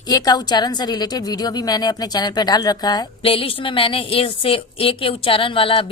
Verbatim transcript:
ए का उच्चारण से रिलेटेड वीडियो भी मैंने अपने चैनल पे डाल रखा है। प्लेलिस्ट में मैंने ए से ए के उच्चारण वाला